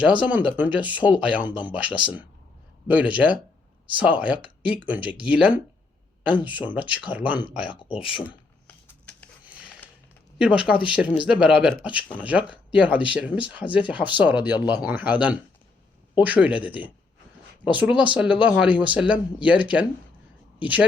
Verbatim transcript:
Yapacağı zaman da önce sol ayağından başlasın. Böylece sağ ayak ilk önce giyilen, en sonra çıkarılan ayak olsun. Bir başka hadis-i şerifimizde beraber açıklanacak. Diğer hadis-i şerifimiz Hazreti Hafsa radıyallahu anhadan. O şöyle dedi. Resulullah sallallahu aleyhi ve sellem yerken içer